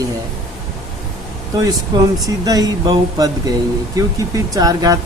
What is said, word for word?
है तो इसको हम सीधा ही बहुपद कहेंगे, क्योंकि फिर चार घात